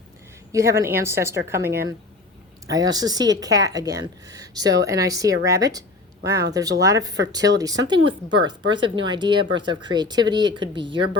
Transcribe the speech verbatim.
You have an ancestor coming in. I also see a cat again. So, and I see a rabbit. Wow, there's a lot of fertility. Something with birth. Birth of new idea, birth of creativity. It could be your birth.